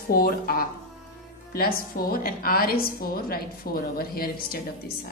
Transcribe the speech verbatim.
four r. Plus four, and r is four, write four over here instead of this r.